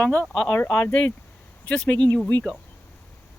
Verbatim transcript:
stronger, or, or are they just making you weaker?